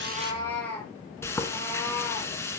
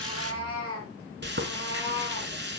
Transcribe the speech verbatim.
(no speech)